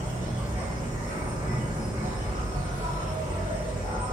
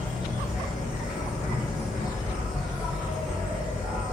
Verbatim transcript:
(no speech)